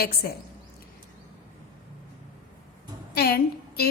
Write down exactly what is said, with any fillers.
x है, and